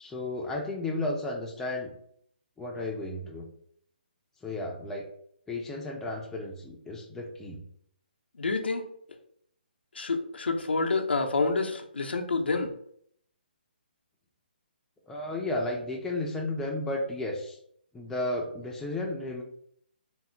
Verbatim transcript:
So I think they will also understand what are you going through. So yeah, like patience and transparency is the key. Do you think should should folder, uh, founders listen to them? Uh, yeah, like they can listen to them, but yes, the decision remains